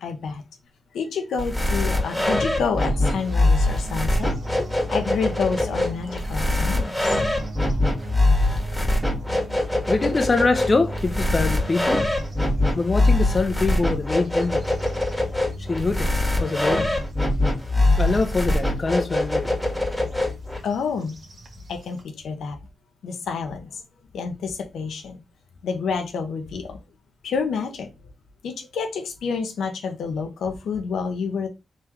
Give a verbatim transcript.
I bet. Did you go to uh, did you go at sunrise or sunset? I've heard those are magical times. We did the sunrise too, it was packed with people, but watching the sun creep over the main hill, she knew it was amazing. I'll never forget that. Colors were vivid. Oh, I can picture that. The silence, the anticipation, the gradual reveal. Pure magic. Did you get to experience much of the local food while you were?